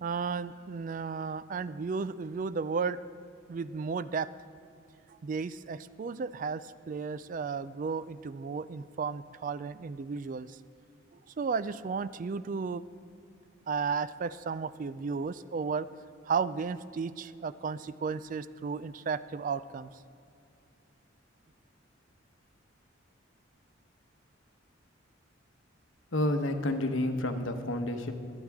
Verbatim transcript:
uh, n- uh, and view, view the world with more depth. This exposure helps players uh, grow into more informed, tolerant individuals. So I just want you to uh, express some of your views over how games teach uh, consequences through interactive outcomes. Uh, like continuing from the foundation.